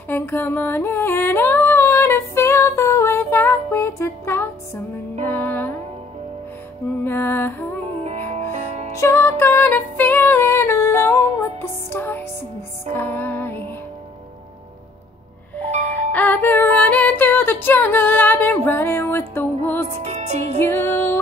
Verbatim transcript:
And come on in, I wanna feel the way that we did that summer night, night. You're gonna feel it alone with the stars in the sky. I've been running through the jungle, I've been running with the wolves to get to you.